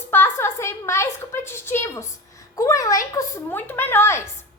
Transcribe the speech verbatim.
passam a ser mais competitivos, com elencos muito melhores.